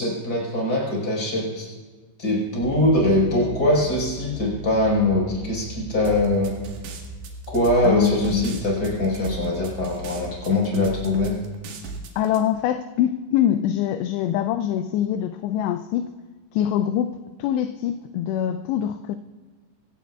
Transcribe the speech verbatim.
cette plateforme-là que tu achètes tes poudres et pourquoi ce site et pas un autre? Qu'est-ce qui t'a... Quoi euh, sur ce site t'a fait confiance, on va dire, par rapport à l'autre? Comment tu l'as trouvé? Alors en fait, je- je- d'abord j'ai essayé de trouver un site qui regroupe tous les types de poudres que